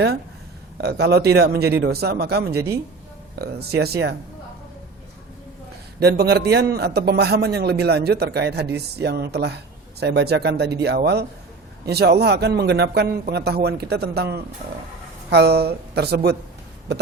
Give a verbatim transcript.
kalau tidak menjadi dosa maka menjadi uh, sia-sia. Dan pengertian atau pemahaman yang lebih lanjut terkait hadis yang telah saya bacakan tadi di awal, insya Allah akan menggenapkan pengetahuan kita tentang uh, hal tersebut.